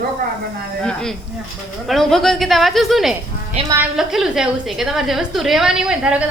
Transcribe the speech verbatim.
પણ હું ભગવદ ગીતા વાંચું છું ને, એમાં લખેલું જ એવું છે કે તમારે જે વસ્તુ રહેવાની હોય ધારો કે